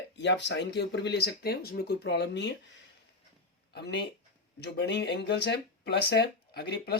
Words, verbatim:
या आप साइन के ऊपर भी ले सकते हैं, उसमें कोई प्रॉब्लम नहीं है। हमने जो बड़ी एंगल्स है प्लस है, अगर ये प्लस